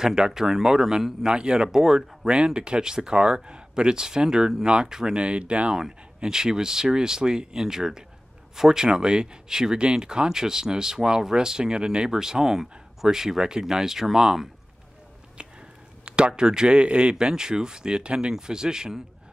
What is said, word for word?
Conductor and motorman, not yet aboard, ran to catch the car, but its fender knocked Renee down, and she was seriously injured. Fortunately, she regained consciousness while resting at a neighbor's home, where she recognized her mom. Doctor J A Benchouf, the attending physician,